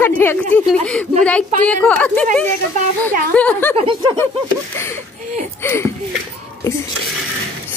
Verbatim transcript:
ढेक्ची मुदाई के को